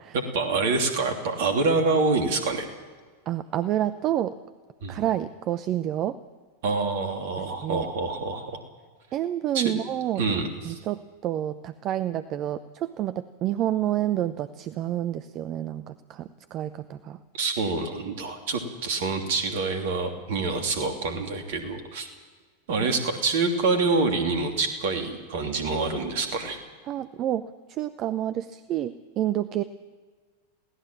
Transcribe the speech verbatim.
やっぱあれですか、やっぱ油が多いんですかね。あ、油とうん。辛い香辛料ああ、ですね。は塩分ち、うもん。ちょっと高いんだけど、ちょっとまた日本の塩分とは違うんですよね、なんか、か使い方が。そうなんだ。ちょっとその違いが、ニュアンスわかんないけど、あれですか、中華料理にも近い感じもあるんですかね。あ、もう中華もあるし、インド系